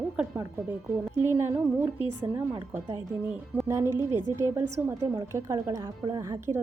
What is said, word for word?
Cut ಮಾಡ್ಕೋಬೇಕು. ಇಲ್ಲಿ ನಾನು ಮೂರು ಪೀಸನ್ನು ಮಾಡ್ಕೋತಾ ಇದ್ದೀನಿ. ನಾನಿಲ್ಲಿ ವೆಜಿಟೇಬಲ್ಸು ಮತ್ತು ಮೊಳಕೆ ಕಾಳುಗಳು ಹಾಕೊಳ್ಳೋ ಹಾಕಿರೋ